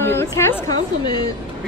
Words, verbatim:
Oh, Cass compliment.